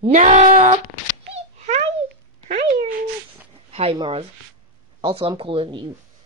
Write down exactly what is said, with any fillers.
No! Hi. Hi, Mars. Hi, Mars. Also, I'm cooler than you.